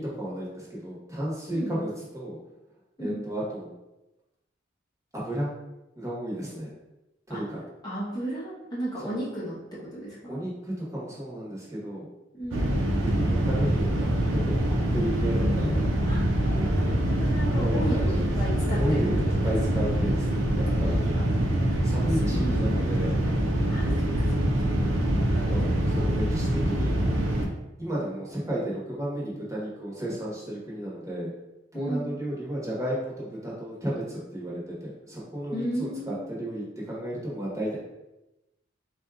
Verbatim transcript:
とかはないんですけど、炭水化物と、えっと、あと、油が多いですね。というか、あ、油あ、なんかおそ肉のってことですか？う、お肉とかもそうなんですけど、うん。炒めるのが結構こってり系だったり、なるほど。オイルいっぱい使っオイルいってるってことですか？ぱい使うケースだったら、あ、寒い地域なので、あ、そっかそっか。あの、その歴史的に、今でも世界でろくばんめに豚肉を生産している国なので、ポーランド料理はじゃがいもと豚とキャベツって言われてて、そこのうみっつをん。使った料理って考えると、まあ大体